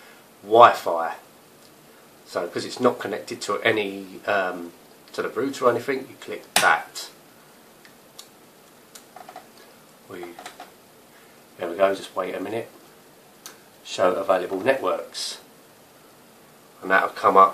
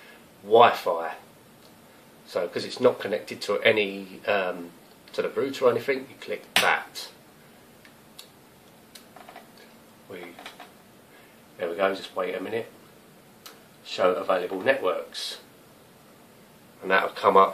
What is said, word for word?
Wi-Fi. So because it's not connected to any um, to the router or anything, you click that. We there we go. Just wait a minute. Show available networks, and that'll come up